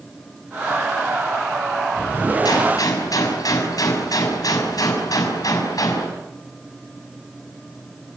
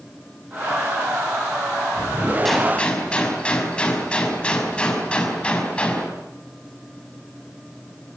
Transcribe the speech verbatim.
(no speech)